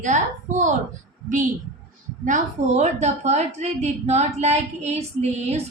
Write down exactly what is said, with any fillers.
four. B. Now four, the fir tree did not like its leaves